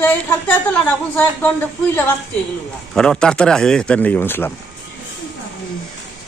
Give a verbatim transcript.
এই খালতে তো লাড়া কোন এক দন্ডে ফুইলে বাচ্চা এগুলো আর তাড়াতাড়ি আহে তার নেই বুঝলাম